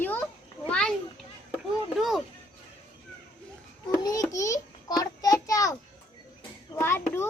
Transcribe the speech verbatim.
You want to do? তুমি কি করতে চাও? What do